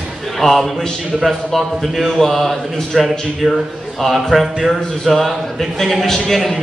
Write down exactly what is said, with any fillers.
Uh, we wish you the best of luck with the new uh, the new strategy here. Uh, craft beers is uh, a big thing in Michigan, and you